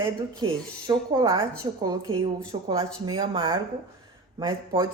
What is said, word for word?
É do que? Chocolate, eu coloquei o chocolate meio amargo, mas pode